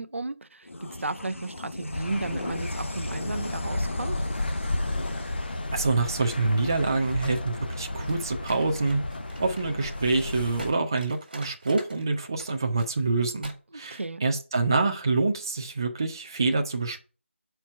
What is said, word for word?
um. Gibt's da vielleicht noch Strategien, damit man jetzt auch gemeinsam wieder rauskommt? Also nach solchen Niederlagen helfen wirklich kurze Pausen, offene Gespräche oder auch ein lockerer Spruch, um den Frust einfach mal zu lösen. Okay. Erst danach lohnt es sich wirklich, Fehler zu